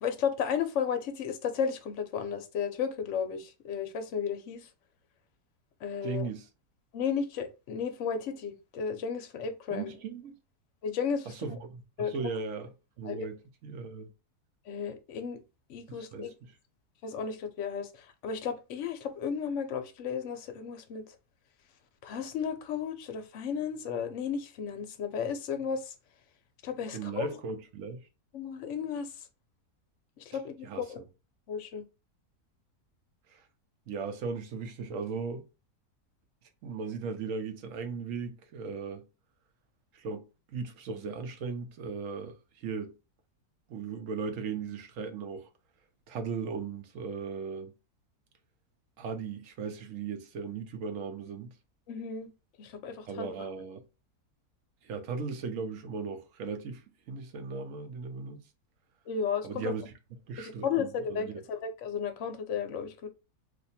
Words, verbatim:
Weil ich glaube, der eine von Waititi ist tatsächlich komplett woanders. Der Türke, glaube ich. Äh, ich weiß nicht mehr, wie der hieß. Äh, Cengiz. Nee, nicht Je nee, von Waititi. Der Cengiz von Ape Crime. Nicht Cengiz? Nee, Cengiz Achso, von äh, achso, ja, ja, ja. Von Waititi, äh, äh, Ing das Igus, weiß ich nicht. ich weiß auch nicht gerade, wie er heißt. Aber ich glaube, ja, ich glaube, irgendwann mal, glaube ich, gelesen, dass er irgendwas mit Personal Coach oder Finance oder, nee, nicht Finanzen, aber er ist irgendwas, ich glaube, er ist Ein Coach. Life-Coach vielleicht. Irgendwas, ich glaube, irgendwie Ja, ist ja, Coach. ja, ist ja auch nicht so wichtig. Also, man sieht halt, jeder geht seinen eigenen Weg. Äh, ich glaube, YouTube ist auch sehr anstrengend. Äh, hier, wo wir über Leute reden, die sich streiten, auch Taddel und äh, Adi. Ich weiß nicht, wie die jetzt deren YouTuber-Namen sind. Mhm. Ich glaube einfach Tadel. Aber äh, ja, Taddel ist ja, glaube ich, immer noch relativ ähnlich sein Name, den er benutzt. Ja, es Aber kommt die haben auch. sich auch Also Tadel ist gestritten. ja Also weg, die, ist ja weg. Also den Account hat er ja, glaube ich,